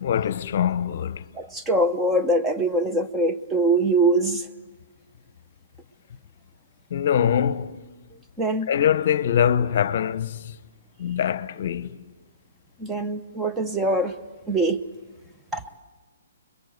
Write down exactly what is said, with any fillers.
What a strong word. That strong word that everyone is afraid to use. No, I Then, don't think love happens that way. then what is your way?